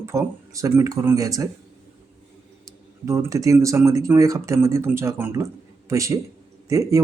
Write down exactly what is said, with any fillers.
Form submit करून घ्यायचा आहे. दोन ते तीन दिवसामध्ये किंवा एक हप्त्यामध्ये तुमच्या अकाउंटला पैसे ते येऊ